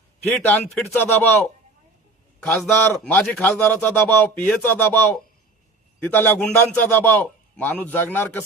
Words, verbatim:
Fit अनफिटचा दबाव, खासदार माजी खासदाराचा दबाव, पीएचा दबाव, तिथल्या गुंडांचा दबाव, माणूस जगणार कसं?